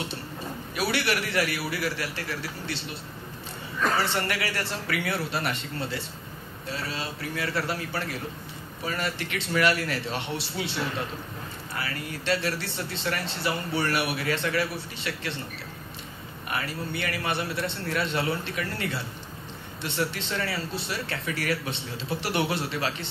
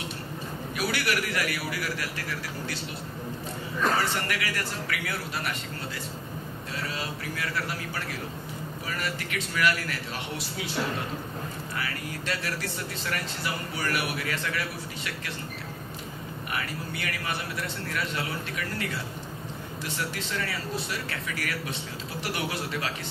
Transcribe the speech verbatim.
एवढी गर्दी झाली एवढी गर्दी झाली, ते गर्दीत दिसतोच. पण संध्याकाळी त्याचा प्रीमियर होता नाशिकमध्येच, तर प्रीमियर करता मी पण गेलो, पण तिकीट्स मिळाली नाही तेव्हा. हाऊसफुल शो होता तो, आणि त्या गर्दीत सतीश सरांशी जाऊन बोलणं वगैरे या सगळ्या गोष्टी शक्यच नव्हत्या. आणि मग मी आणि माझा मित्र असं निराश झालो आणि तिकडनं निघालो. तर सतीश सर आणि अंकुश सर कॅफेटेरियात बसले होते, फक्त दोघंच होते, बाकी